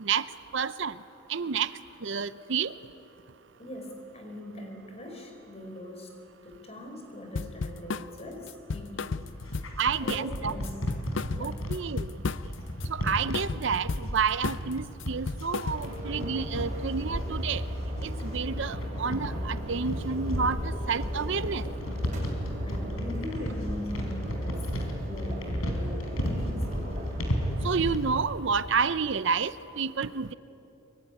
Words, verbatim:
next person and next uh, thrill. Yes, and in that rush, they lost the chance to understand themselves deeply. I guess Over that time, okay. So I guess that why happiness feels so fragile, uh, fragile today. It's built uh, on attention, not a self-awareness. and living without awareness feel like uh, defeats. So you know what I realized? People today